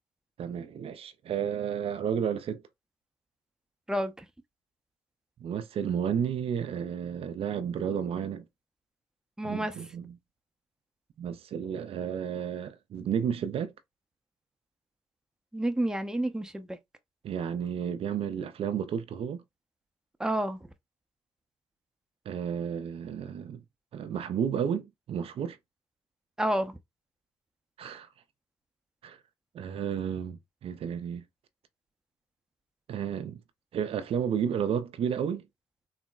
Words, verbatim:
تمام ماشي. آآ راجل والّا ست؟ راجل. ممثل، مغني، آآ لاعب رياضة معيّنة؟ ممثل. ممثل آآ نجم شباك؟ نجم يعني إيه نجم شباك؟ يعني بيعمل أفلام بطولته هو؟ آه. آآ محبوب أوي ومشهور؟ آه. آآ إيه تاني؟ آآ أ أفلامه بتجيب إيرادات كبيرة أوي؟